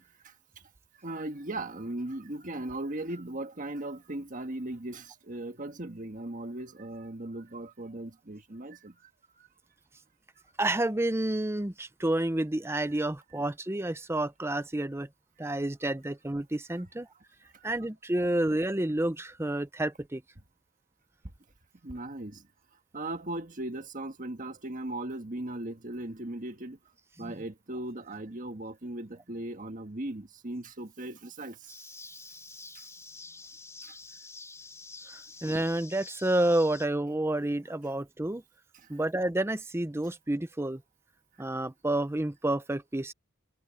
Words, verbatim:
Uh, yeah, um, you can. Or really, what kind of things are you like just uh, considering? I'm always uh, on the lookout for the inspiration myself. I have been toying with the idea of pottery. I saw a classic advertised at the community center, and it uh, really looked uh, therapeutic. Nice. Uh, poetry. That sounds fantastic. I'm always been a little intimidated by it too. The idea of working with the clay on a wheel seems so pre- precise. And that's uh, what I worried about too. But I, then I see those beautiful, uh, perf- imperfect pieces.